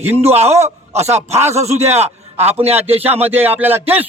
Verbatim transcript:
हिंदू आहो असा भास असू द्या. आपण या देशामध्ये आपल्याला देश